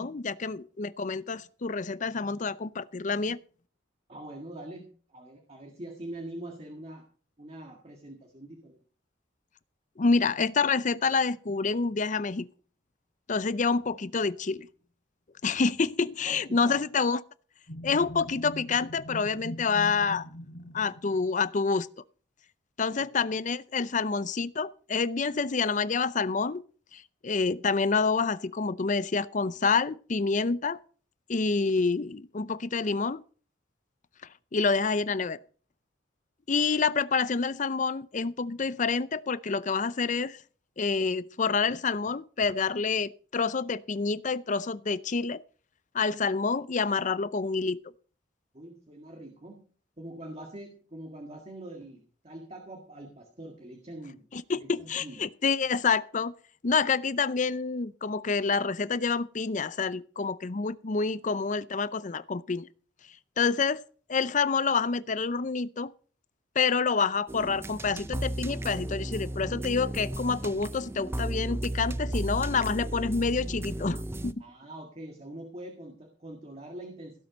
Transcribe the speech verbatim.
Ya que me comentas tu receta de salmón, te voy a compartir la mía. Ah, bueno, dale. A ver, a ver si así me animo a hacer una, una presentación diferente. Mira, esta receta la descubrí en un viaje a México. Entonces lleva un poquito de chile. No sé si te gusta. Es un poquito picante, pero obviamente va a tu, a tu gusto. Entonces también es el salmoncito. Es bien sencilla, nada más lleva salmón. Eh, también lo adobas así como tú me decías, con sal, pimienta y un poquito de limón. Y lo dejas ahí en la nevera. Y la preparación del salmón es un poquito diferente porque lo que vas a hacer es eh, forrar el salmón, pegarle trozos de piñita y trozos de chile al salmón y amarrarlo con un hilito. Uy, suena rico. Como cuando, hace, como cuando hacen lo del tal taco al pastor, que le echan... Le echan sí, exacto. No, es que aquí también como que las recetas llevan piña, o sea, como que es muy, muy común el tema de cocinar con piña. Entonces, el salmón lo vas a meter al hornito, pero lo vas a forrar con pedacitos de piña y pedacitos de chile. Por eso te digo que es como a tu gusto, si te gusta bien picante, si no, nada más le pones medio chilito. Ah, ok, o sea, uno puede controlar la, intens